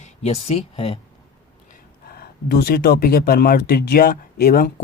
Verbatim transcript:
SC है। दूसरी topic है परमाणु त्रिज्या एवं